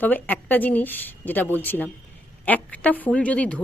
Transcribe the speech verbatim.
তবে একটা জিনিস যেটা বলছিলাম, একটা ফুল যদি